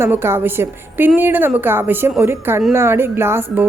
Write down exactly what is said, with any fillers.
നമുക്ക് ആവശ്യം. പിന്നീട് നമുക്ക് ആവശ്യം ഒരു കണ്ണാടി ഗ്ലാസ് ബോട്ടിൽ